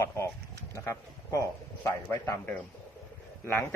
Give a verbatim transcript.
อดออกนะครับก็ใส่ไว้ตามเดิมหลัง